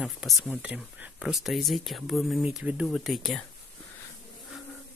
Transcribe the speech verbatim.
Посмотрим. Просто из этих будем иметь в виду вот эти.